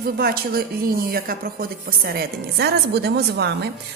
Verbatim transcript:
Ви бачили лінію, яка проходить посередині. Зараз будемо з вами